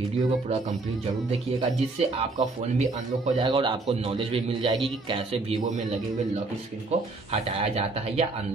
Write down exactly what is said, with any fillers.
video को पूरा complete जरूर देखिएगा, जिससे आपका फोन भी अनलॉक हो जाएगा और आपको नॉलेज भी मिल जाएगी कि कैसे वीवो में लगे हुए लॉक स्क्रीन को हटाया जाता है या अनलॉक